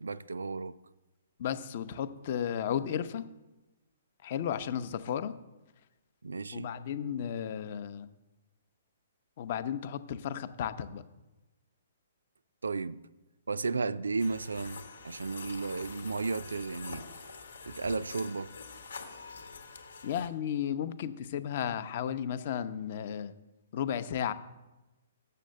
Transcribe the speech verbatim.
بكتب اهو وراك. بس وتحط آه، عود قرفة، حلو عشان الزفارة. ماشي. وبعدين آه، وبعدين تحط الفرخة بتاعتك بقى. طيب واسيبها قد ايه مثلا عشان ال- المية ت- يعني تتقلب شوربة؟ يعني ممكن تسيبها حوالي مثلا آه، ربع ساعة.